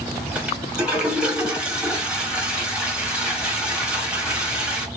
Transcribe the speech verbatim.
(no speech)